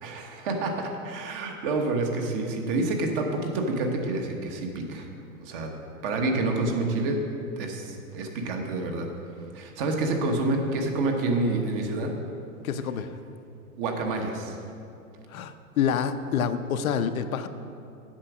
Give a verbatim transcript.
No, pero es que sí, si te dice que está un poquito picante, quiere decir que sí pica. O sea, para alguien que no consume chile, es, es picante de verdad. ¿Sabes qué se consume, qué se come aquí en mi, en mi ciudad? ¿Qué se come? Guacamayas. La, la, o sea, el, el pájaro.